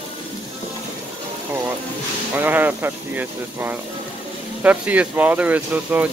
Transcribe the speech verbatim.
Oh, I don't have Pepsi is this one. Pepsi is water is also